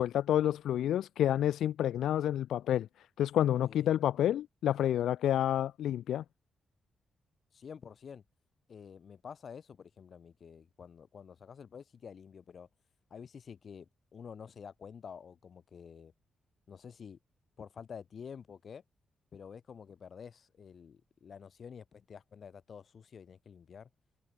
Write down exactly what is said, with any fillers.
vuelta todos los fluidos, quedan es impregnados en el papel. Entonces, cuando uno quita el Sí, papel, la freidora queda limpia. cien por ciento. Eh, me pasa eso, por ejemplo, a mí, que cuando, cuando sacas el papel sí queda limpio, pero hay veces sí que uno no se da cuenta o como que, no sé si por falta de tiempo o qué, pero ves como que perdés el- la noción y después te das cuenta que está todo sucio y tenés que limpiar.